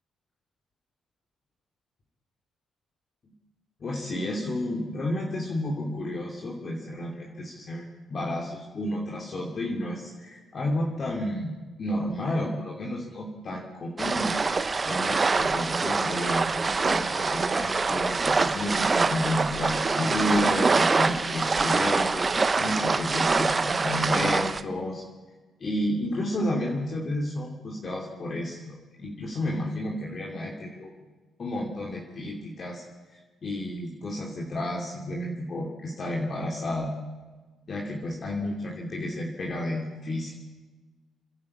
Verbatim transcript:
Pues sí, es un, realmente es un poco curioso, pues realmente esos embarazos uno tras otro y no es algo tan normal o por lo menos no tan común en nuestro contexto, pues normalmente los niños tienden a tener figuras, tienden a tener juguetes, muchas veces les quitan alimentos y incluso también muchas veces son juzgados por esto. Incluso me imagino que Rihanna ha tenido un un montón de críticas y cosas detrás simplemente por estar embarazada, ya que pues hay mucha gente que se pega del físico.